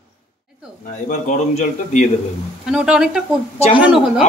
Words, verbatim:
তাই তো? না, এবার গরম জলটা দিয়ে দেবে, মানে ওটা অনেকটা কষানো হলো।